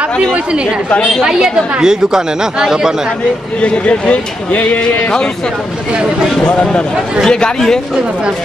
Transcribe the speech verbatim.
आप भी वैसे नहीं है। आइए दुकान, यही दुकान है ना? दुकान है ये ये ये ये ये गाड़ी है।